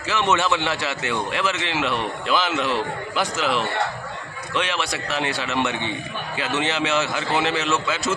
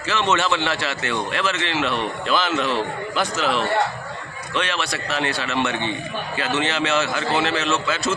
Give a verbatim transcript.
क्यों बूढ़ा बनना चाहते हो? एवरग्रीन रहो, जवान रहो, मस्त रहो, कोई आवश्यकता नहीं साडंबर की। क्या दुनिया में हर कोने में लोग पैर छू